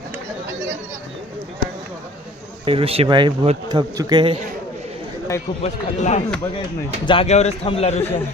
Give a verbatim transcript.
ऋषी भाई बहुत थक चुके हैं, खूपच खाल्ला, जागेवरच थांबला ऋषी.